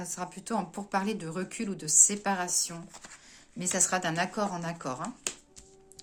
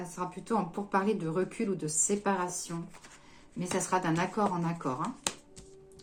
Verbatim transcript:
Ça sera plutôt pour parler de recul ou de séparation. Mais ça sera d'un accord en accord. Hein.